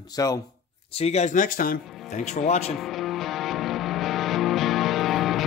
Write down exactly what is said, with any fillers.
So see you guys next time. Thanks for watching.